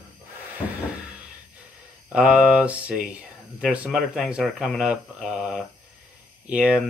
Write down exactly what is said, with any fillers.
Uh, let's see. There's some other things that are coming up uh, in